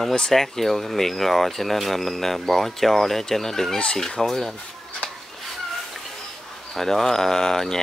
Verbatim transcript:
không có sát vô cái miệng lò, cho nên là mình bỏ cho để cho nó đừng có xì khói lên. Hồi đó à, nhà